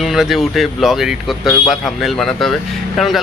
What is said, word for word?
দিয়ে উঠে blog edit করতে হবে বা থাম্বনেল বানাতে হবে, কারণ